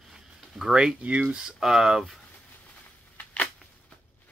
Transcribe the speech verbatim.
Great use of